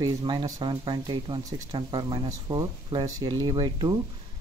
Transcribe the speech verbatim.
is minus seven point eight one six ten power minus four plus L E by two